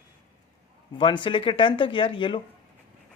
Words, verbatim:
one से लेकर ten तक यार, ये लो